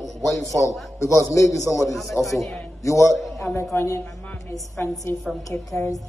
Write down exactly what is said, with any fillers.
Where are you from? Because maybe somebody's also... You what? I'm American. My mom is Francie from Cape Coast.